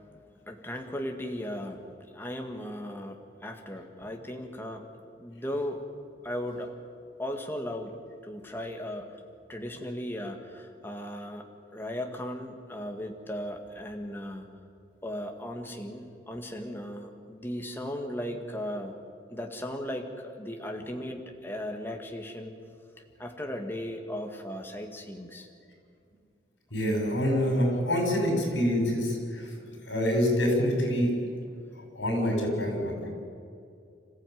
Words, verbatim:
Uh, tranquility, uh, I am uh, after. I think, uh, though, I would also love to try a traditionally uh, uh, Ryakan uh, with uh, an uh, uh, onsen. Onsen. Uh, the sound like uh, that sound like the ultimate uh, relaxation after a day of uh, sightseeing. Yeah, on uh, onsen experiences uh, is definitely on my Japan bucket.